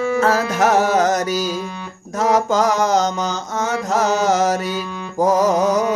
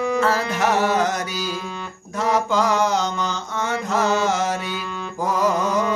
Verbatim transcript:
আধারে ধাপা মা আধারে প